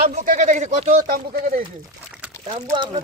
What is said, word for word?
তাম্বু কাকে দেখেছে কত তাম্বু কাকে দেখেছে তাম্বু আমরা